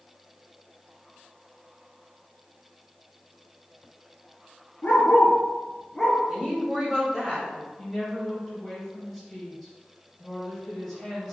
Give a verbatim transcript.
They needn't worry about that. He never looked away from his feet, nor lifted his hands